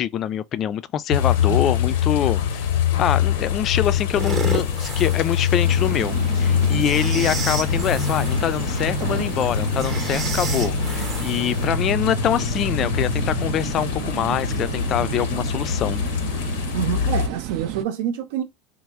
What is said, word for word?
antigo, na minha opinião, muito conservador, muito... Ah, é um estilo assim que eu não, não... que é muito diferente do meu. E ele acaba tendo essa, ah, não tá dando certo, manda embora, não tá dando certo, acabou. E pra mim não é tão assim, né? Eu queria tentar conversar um pouco mais, queria tentar ver alguma solução. Uhum. É, assim, eu sou da seguinte opinião.